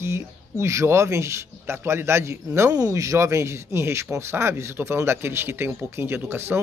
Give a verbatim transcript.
que os jovens da atualidade, não os jovens irresponsáveis, eu estou falando daqueles que têm um pouquinho de educação,